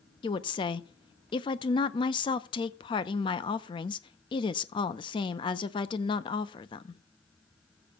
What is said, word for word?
You would say, "If I do not myself take part in my offerings, it is all the same as if I did not offer them."